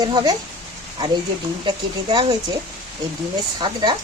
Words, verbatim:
হবে। আর এই যে ডিমটা কেটে দেওয়া হয়েছে, এই ডিমের স্বাদটা